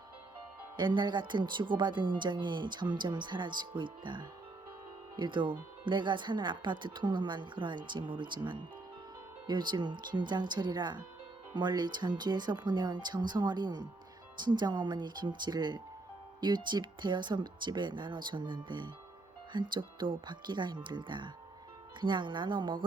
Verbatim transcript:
옛날 같은 주고받은 인정이 점점 사라지고 있다. 유독 내가 사는 아파트 통로만 그러한지 모르지만 요즘 김장철이라 멀리 전주에서 보내온 정성어린 친정어머니 김치를 이웃집 대여섯 집에 나눠줬는데 한쪽도 받기가 힘들다. 그냥 나눠 먹을